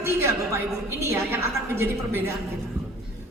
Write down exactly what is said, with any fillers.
Tiga Bapak Ibu, ini ya yang akan menjadi perbedaan kita.